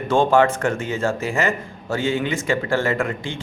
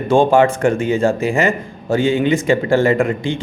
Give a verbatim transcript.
दो पार्ट्स कर दिए जाते हैं और ये इंग्लिश कैपिटल लेटर टी